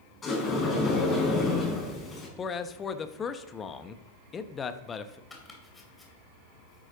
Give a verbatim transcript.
For as for the first wrong, it doth but